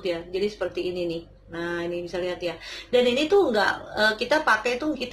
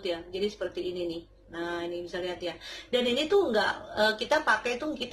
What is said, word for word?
ya. Jadi seperti ini nih. Nah, ini bisa lihat ya. Dan ini tuh enggak uh, kita pakai tuh kita